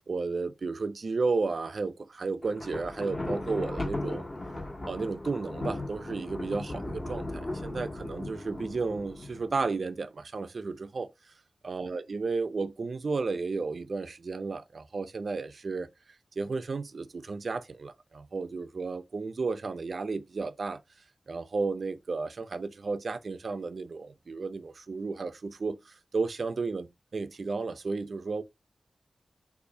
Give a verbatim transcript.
我的比如说肌肉啊，还有关还有关节啊，还有包括我的那种啊，那种动能吧，都是一个比较好的一个状态。现在可能就是毕竟岁数大了一点点吧，上了岁数之后，呃，因为我工作了也有一段时间了，然后现在也是结婚生子，组成家庭了，然后就是说工作上的压力比较大，然后那个生孩子之后，家庭上的那种，比如说那种输入还有输出都相对应的那个提高了，所以就是说